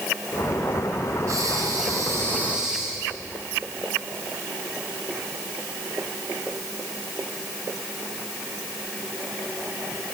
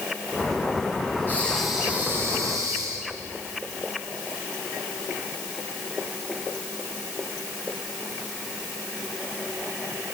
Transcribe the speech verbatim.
(no speech)